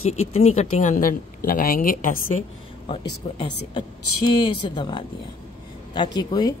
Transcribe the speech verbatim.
कि इतनी कटिंग अंदर लगाएंगे ऐसे और इसको ऐसे अच्छे से दबा दिया ताकि कोई